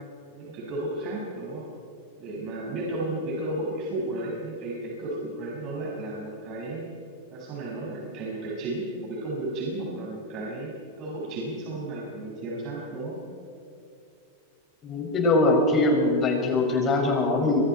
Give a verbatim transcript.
những cái cơ hội khác, đúng không? Để mà biết đâu những cái cơ hội phụ đấy, những cái cánh cửa phụ đấy nó lại là một cái à, sau này nó lại thành một cái chính, một cái công việc chính hoặc là một cái cơ hội chính sau này của mình thì làm sao, đúng không? Biết đâu là khi em dành nhiều thời gian cho nó thì